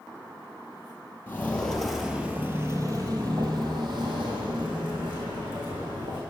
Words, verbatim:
(no speech)